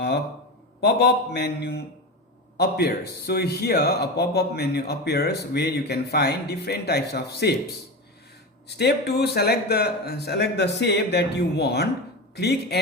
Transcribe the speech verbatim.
a pop-up menu appears. So here a pop-up menu appears where you can find different types of shapes. Step two, select the uh, select the shape that you want. Click